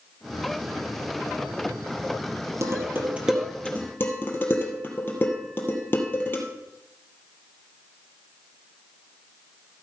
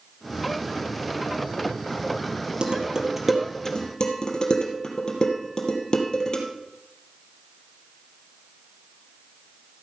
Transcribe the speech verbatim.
(no speech)